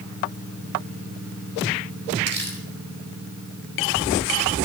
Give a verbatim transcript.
(no speech)